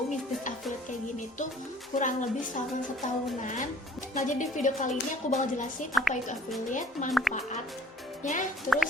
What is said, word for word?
mistis affiliate kayak gini tuh kurang lebih selama setahunan. Nah, jadi di video kali ini aku bakal jelasin apa itu affiliate, manfaatnya, terus